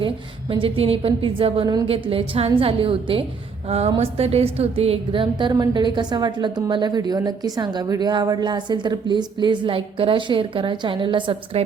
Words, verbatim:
म्हणजे तिने पण पिझ्झा बनवून घेतले, छान झाले होते, मस्त टेस्ट होती एकदम। तर मंडळी कसा वाटला तुम्हाला व्हिडिओ नक्की सांगा। व्हिडिओ आवडला असेल तर प्लीज प्लीज लाईक करा, शेअर करा, चॅनलला सबस्क्राईब